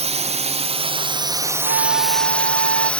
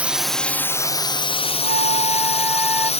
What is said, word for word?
(no speech)